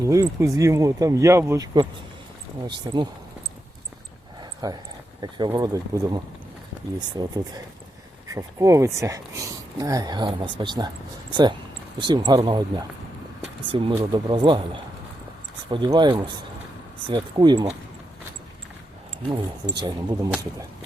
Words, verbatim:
Сливку з'їмо, там яблучко. Бачите, ну, хай, якщо вродить, будемо їсти. Отут шовковиця. Ай, гарна, смачна. Все, усім гарного дня. Усім миру, добра, злагоди. Сподіваємось, святкуємо. Ну, звичайно, будемо святкувати.